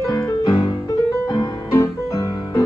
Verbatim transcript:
(no speech)